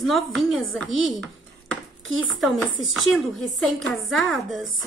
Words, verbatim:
novinhas aí que estão me assistindo, recém-casadas,